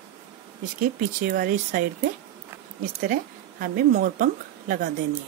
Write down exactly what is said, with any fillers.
इसके पीछे वाली साइड पे इस तरह हमें मोर पंख लगा देनी है।